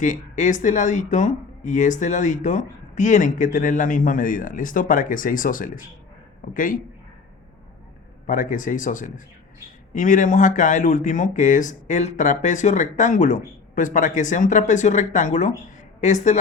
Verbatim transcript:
que este ladito y este ladito tienen que tener la misma medida, ¿listo? Para que sea isósceles, ¿ok? Para que sea isósceles. Y miremos acá el último, que es el trapecio rectángulo. Pues para que sea un trapecio rectángulo, este